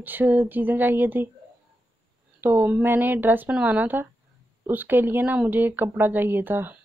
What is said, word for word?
कुछ चीज़ें चाहिए थी, तो मैंने ड्रेस बनवाना था, उसके लिए ना मुझे कपड़ा चाहिए था।